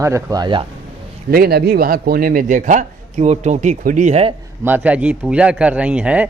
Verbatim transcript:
रखवाया। लेकिन अभी वहाँ कोने में देखा कि वो टोंटी खुली है, माता जी पूजा कर रही हैं,